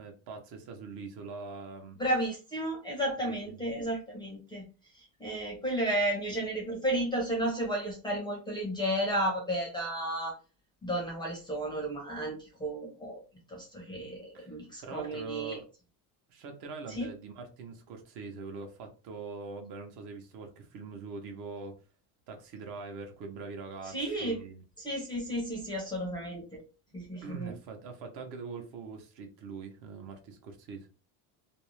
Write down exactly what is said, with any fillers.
È pazzo e sta sull'isola. Bravissimo, esattamente, esattamente. Eh, quello è il mio genere preferito, se no se voglio stare molto leggera, vabbè, da donna quale sono, romantico, o piuttosto che mix Tra comedy. l'altro, Shutter Island è Sì? di Martin Scorsese, quello che ha fatto, vabbè, non so se hai visto qualche film suo, tipo Taxi Driver, Quei bravi Sì, ragazzi. sì, sì, sì, sì, sì, assolutamente. Sì, sì, sì, Ha sì. fatto, ha fatto anche The Wolf of Wall Street lui, eh, Martin Scorsese.